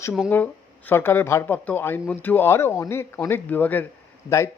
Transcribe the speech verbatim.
পশ্চিমবঙ্গ সরকারের ভারপ্রাপ্ত আইনমন্ত্রীও আরও অনেক অনেক বিভাগের দায়িত্ব